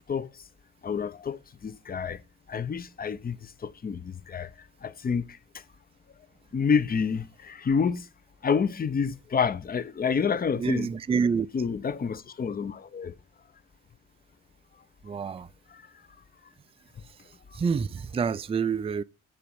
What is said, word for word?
talked I would have talked to this guy. I wish I did this talking with this guy. I think maybe he won't I won't feel this bad. I, like you know that kind of It's thing. good. So that conversation was on my head. Wow. That's very, very